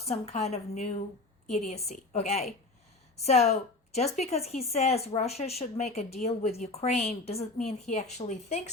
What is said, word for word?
some kind of new idiocy, okay? So just because he says Russia should make a deal with Ukraine doesn't mean he actually thinks